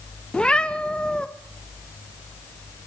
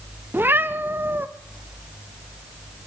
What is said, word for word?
(no speech)